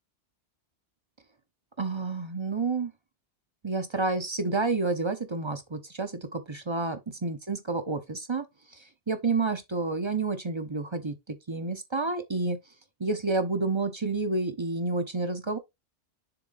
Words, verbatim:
А, ну, я стараюсь всегда ее одевать, эту маску. Вот сейчас я только пришла с медицинского офиса. Я понимаю, что я не очень люблю ходить в такие места, и если я буду молчаливой и не очень разговор